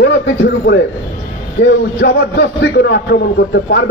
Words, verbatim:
কোনো কিছুর উপরে কেউ জবরদস্তি করে আক্রমণ করতে পারবে